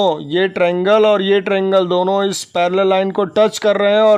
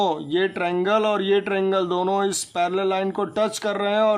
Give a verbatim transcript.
ये ट्रायंगल और ये ट्रायंगल दोनों इस पैरेलल लाइन को टच कर रहे हैं और